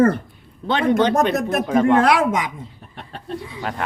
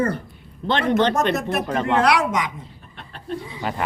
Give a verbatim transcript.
เบิ้ลเบิ้ลเป็นพวกระบอกมา